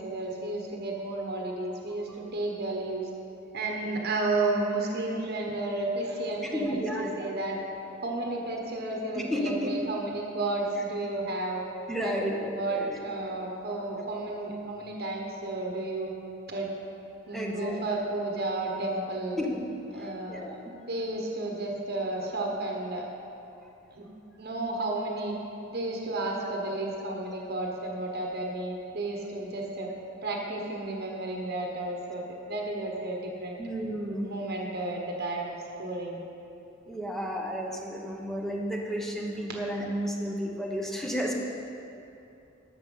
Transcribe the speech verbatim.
festivals. We used to get more holidays. We used to take the leaves. And in our Muslim friend or a Christian friend used to say that how many festivals you would celebrate, how many gods do you have, and Right. what uh, how, how many how many times uh, do you uh, mm, go for Exactly. puja or temple. Yeah. Uh, they used to just uh, shock and uh, know how many. They used to ask for the list, how many gods and what are their names. They used to just uh, practicing remembering that also. That is also a different Mm. moment uh, at the time of schooling. Yeah, I also remember like the Christian people and Muslim people used to just